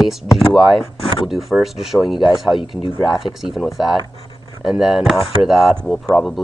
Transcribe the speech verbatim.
text-based G U I we'll do first, just showing you guys how you can do graphics even with that. And then after that, we'll probably